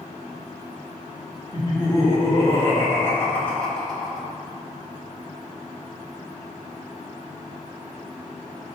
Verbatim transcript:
(no speech)